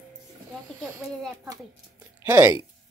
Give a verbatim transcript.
You have to get rid of that puppy. Hey,